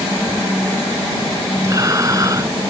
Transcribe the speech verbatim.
(no speech)